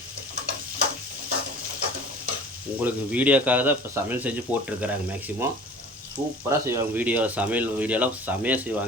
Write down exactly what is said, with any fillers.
உங்களுக்கு வீடியோக்காக தான் இப்போ சமையல் செஞ்சு போட்டிருக்கிறாங்க. மேக்ஸிமம் சூப்பராக செய்வாங்க. வீடியோ சமையல் வீடியோலாம் செமையாக செய்வாங்க.